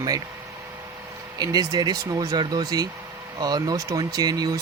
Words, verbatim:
made. In this there is no zardozi, uh, no stone chain used.